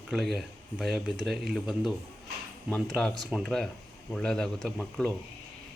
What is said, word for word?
ಮಕ್ಕಳಿಗೆ ಭಯ ಬಿದ್ದರೆ ಇಲ್ಲಿ ಬಂದು ಮಂತ್ರ ಹಾಕ್ಸ್ಕೊಂಡ್ರೆ ಒಳ್ಳೆಯದಾಗುತ್ತೆ. ಮಕ್ಕಳು